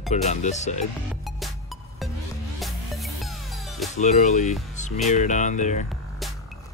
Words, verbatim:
Put it on this side. Just literally smear it on there.